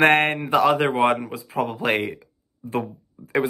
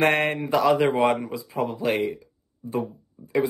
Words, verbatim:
Then the other one was probably the, it was